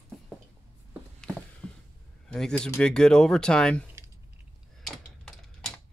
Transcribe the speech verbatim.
I think this would be a good overtime.